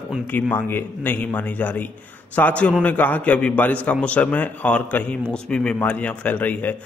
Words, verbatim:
उनकी मांगे नहीं मानी जा रही। साथ ही उन्होंने कहा कि अभी बारिश का मौसम है और कहीं मौसमी बीमारियां फैल रही है।